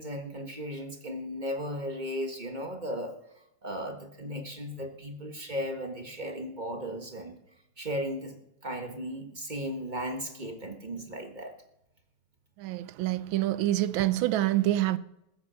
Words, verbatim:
and confusions can never erase, you know, the uh, the connections that people share when they're sharing borders and sharing the kind of l- same landscape and things like that. Right, like you know, Egypt and Sudan, they have